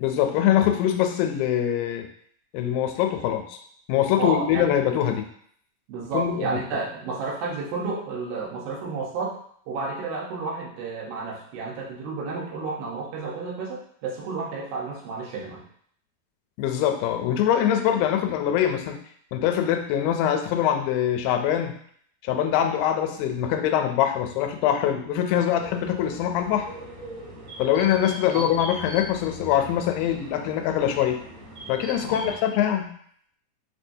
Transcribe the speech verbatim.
بالظبط، واحنا ناخد فلوس بس ال- المواصلات وخلاص، مواصلات اه والليله اللي يعني هيباتوها دي. بالظبط، يعني فندق. انت مصاريف حجز الفندق، ال- مصاريف المواصلات، وبعد كده بقى كل واحد آه، مع نفسه. يعني انت تديله البرنامج تقول له احنا هنروح كذا وكذا وكذا، بس كل واحد هيدفع لنفسه، معلش يا جماعه. بالظبط اه، ونشوف راي الناس برضه، يعني ناخد الاغلبيه مثلا. ما انت افرض لقيت إن مثلا عايز تاخدهم عند شعبان، شعبان ده عنده قاعده بس المكان بعيد عن البحر، بس هو الاكل بتاعه حلو. افرض في ناس بقى تحب تاكل السمك على البحر، فلو لقينا الناس كده اللي هو يا جماعه نروح هناك مثلا، بس يبقوا عارفين مثلا ايه الاكل هناك اغلى شويه، فاكيد الناس تكون عامله حسابها يعني.